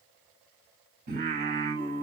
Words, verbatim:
(no speech)